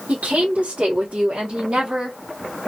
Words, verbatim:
He came to stay with you, and he never...